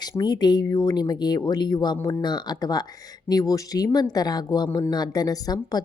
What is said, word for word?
ಲಕ್ಷ್ಮೀ ದೇವಿಯು ನಿಮಗೆ ಒಲಿಯುವ ಮುನ್ನ ಅಥವಾ ನೀವು ಶ್ರೀಮಂತರಾಗುವ ಮುನ್ನ ಧನ ಸಂಪತ್ತು